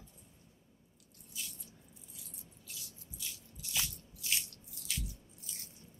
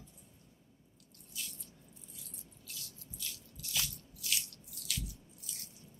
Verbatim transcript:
(no speech)